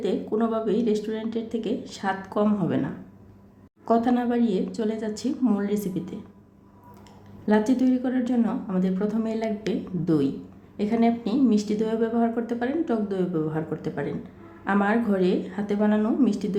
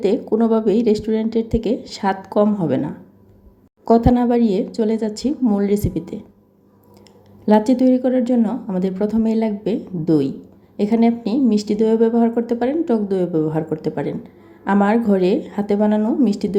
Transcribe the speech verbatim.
তে কোনোভাবেই রেস্টুরেন্টের থেকে স্বাদ কম হবে না। কথা না বাড়িয়ে চলে যাচ্ছি মূল রেসিপিতে। লাচ্ছি তৈরি করার জন্য আমাদের প্রথমেই লাগবে দই। এখানে আপনি মিষ্টি দইও ব্যবহার করতে পারেন, টক দইও ব্যবহার করতে পারেন। আমার ঘরে হাতে বানানো মিষ্টি দই